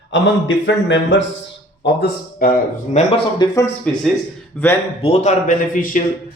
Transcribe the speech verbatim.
among different members of the uh, members of different species when both are beneficial